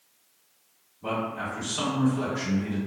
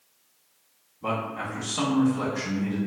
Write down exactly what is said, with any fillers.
But after some reflection made it